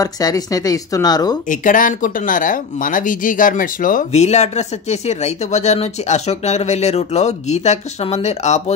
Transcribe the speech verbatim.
Work saris అయితే ఇస్తున్నారు. ఇక్కడ అనుకుంటున్నారా, మన విజయ్ గార్మెంట్స్ లో. వీళ్ళ అడ్రస్ వచ్చేసి రైతు బజార్ నుంచి అశోక్ నగర్ వెళ్లే రూట్ లో గీతా కృష్ణ మందిర్ ఆపోజిట్